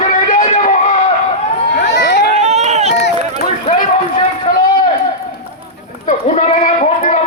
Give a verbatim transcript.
উনারা ভোট দিলাম